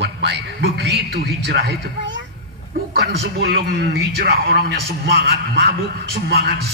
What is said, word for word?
buat baik. Begitu hijrah itu. Bukan sebelum hijrah orangnya semangat mabuk, semangat